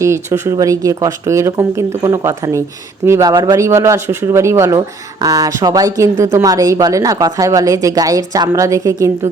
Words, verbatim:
শ্বশুরবাড়ি গিয়ে কষ্ট, এরকম কিন্তু কোনো কথা নেই। তুমি বাবার বাড়ি বলো আর শ্বশুরবাড়ি বলো, সবাই কিন্তু তোমার এই বলে না, কথায় বলে যে গায়ের চামড়া দেখে কিন্তু